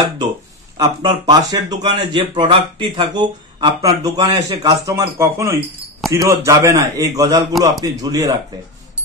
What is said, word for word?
খাদ্য আপনার পাশের দোকানে যে প্রোডাক্টটি থাকুক আপনার দোকানে এসে কাস্টমার কখনোই ফেরত যাবে না এই গজালগুলো আপনি ঝুলিয়ে রাখলে।